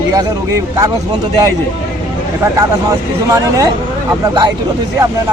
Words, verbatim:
ঠিক আছে, রোগী কাগজ পর্যন্ত দেওয়া হয়েছে, এবার কাগজ মাছ কিছু মানে নেই, আপনার গাড়িটি রতেছি আপনার